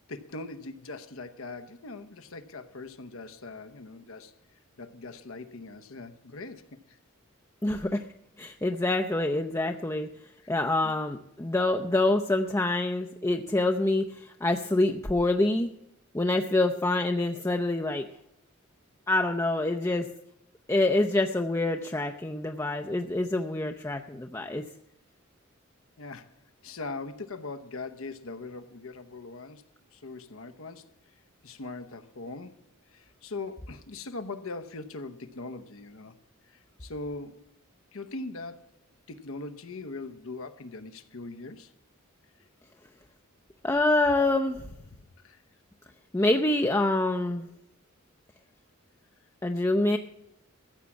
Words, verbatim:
Technology just like uh, you know just like a person just uh, you know just that gaslighting us. Uh, great. Exactly, exactly. Yeah, Um, though, though sometimes it tells me I sleep poorly when I feel fine, and then suddenly, like, I don't know, it just it, it's just a weird tracking device. It's it's a weird tracking device. Yeah. So we talk about gadgets, the wearable, wearable ones, so smart ones, smart at home. So let's talk about the future of technology. You know, so you think that technology will do up in the next few years? Um, maybe um a Juman.